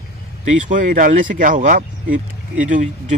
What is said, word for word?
तो इसको ये डालने से क्या होगा, ये जो जो